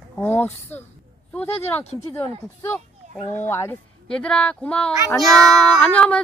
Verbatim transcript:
어, 국수. 소세지랑 김치 들어있는 국수? 어, 알겠어. 얘들아, 고마워. 안녕. 안녕. 안녕.